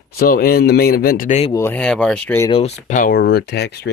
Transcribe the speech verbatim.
So in the main event today, we'll have our Stratos Power Attack Stratos.